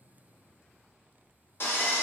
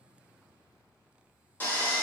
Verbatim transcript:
(no speech)